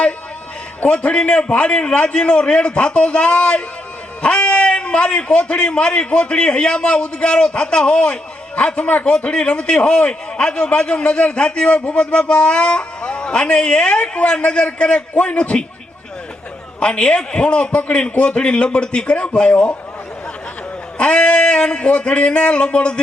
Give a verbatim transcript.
કોથળીને ભાડીને રાજીનો red થતો જાય, હાય મારી કોથળી મારી કોથળી હૈયામાં ઉદગારો થતા હોય, હાથમાં કોથળી રમતી હોય, આજુબાજુ નજર થતી હોય ભૂપત બાપા, અને એક વાર નજર કરે કોઈ નથી, અને એક ખૂણો પકડીને કોથળી લબડતી કરે ભાઈઓ, એ કોથળીને લબડતી